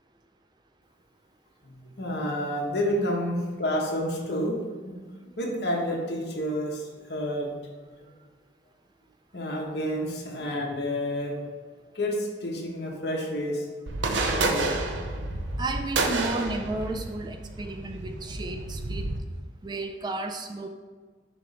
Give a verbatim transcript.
Uh, they become classrooms too, with added teachers, uh, uh, games, and uh, kids teaching a fresh ways to play. I wish more neighborhoods would experiment with shade streets where cars look